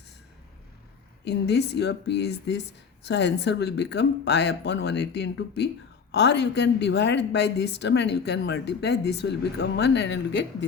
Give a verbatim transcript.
In this, your p is this. So answer will become pi upon one hundred eighty into p. Or you can divide by this term and you can multiply. This will become one and you will get this.